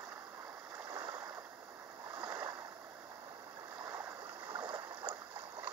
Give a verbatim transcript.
(no speech)